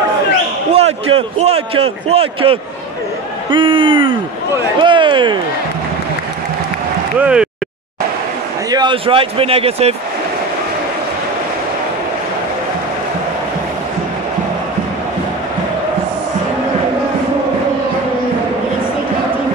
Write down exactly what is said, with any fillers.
Walker, Walker, Walker. Boo! Hey! Hey! I knew I was right to be negative.